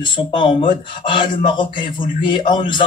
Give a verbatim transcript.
ne sont pas en mode « Ah, le Maroc a évolué, ah, on nous a